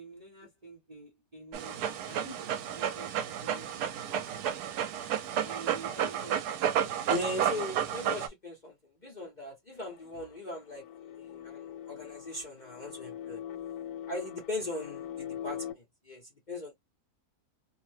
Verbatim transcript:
millennials think they, they know Yeah, so let us chip in something. Based on that, if I'm the one, if I'm like an organization and I want to employ, I, it depends on the department. Yes, it depends on